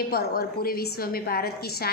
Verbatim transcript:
पर और पूरे विश्व में भारत की शान